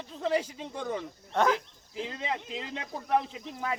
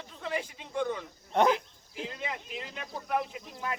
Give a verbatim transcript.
दुसरं सेटिंग करून TV TV में कुठं सेटिंग ಮಾಡಿ